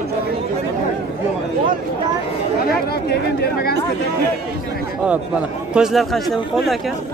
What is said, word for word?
Hop, mana qo'zilar qanchadan qoldi aka?